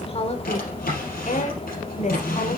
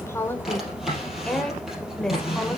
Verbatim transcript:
Politics. And this politics.